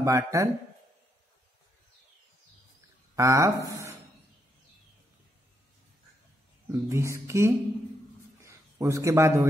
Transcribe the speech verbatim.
bottle of whiskey, उसके बाद हो